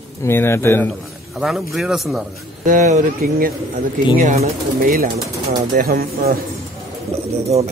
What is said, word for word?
മെയിനായിട്ട് അതാണ് ബ്രീഡേഴ്സ് എന്ന് പറഞ്ഞത്. ഒരു കിങ്, അത് കിങ് ആണ്, മെയിലാണ് അദ്ദേഹം.